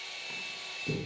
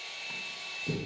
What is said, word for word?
(no speech)